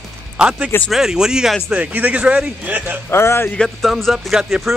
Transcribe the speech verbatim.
I think it's ready. What do you guys think? You think it's ready? Yeah. All right, you got the thumbs up, you got the approval.